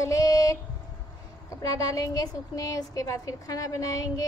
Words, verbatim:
पहले कपड़ा डालेंगे सूखने, उसके बाद फिर खाना बनाएंगे।